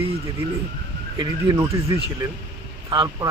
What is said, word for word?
যেদিন এডি দিয়ে নোটিশ দিয়েছিলেন তারপর